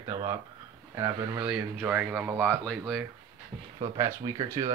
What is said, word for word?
them up, and I've been really enjoying them a lot lately for the past week or two.